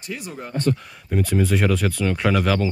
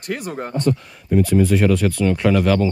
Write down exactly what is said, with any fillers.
Tee sogar. Achso, bin mir ziemlich sicher, dass jetzt eine kleine Werbung